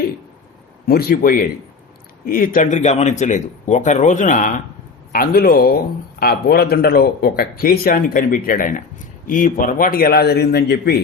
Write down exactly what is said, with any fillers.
మురిసిపోయేది. ఈ తండ్రి గమనించలేదు. ఒక రోజున అందులో ఆ పూలదండలో ఒక కేశాన్ని కనిపెట్టాడు ఆయన. ఈ పొరపాటు ఎలా జరిగిందని చెప్పి